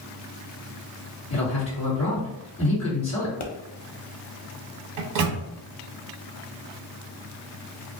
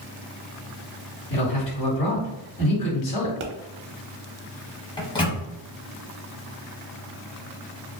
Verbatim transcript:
It'll have to go abroad, and he couldn't sell it.